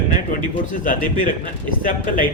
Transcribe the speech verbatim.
twenty four से ज़्यादा पे रखना, इससे आपका लाइट